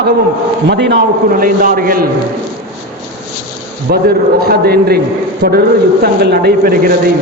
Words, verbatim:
மதீனாவுக்கு நுழைந்தார்கள். பத்ர், உஹத் என்று தொடர் யுத்தங்கள் நடைபெறுகிறது.